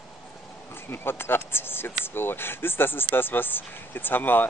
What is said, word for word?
neunundachtzig ist jetzt so. Das ist das, ist das was. Jetzt haben wir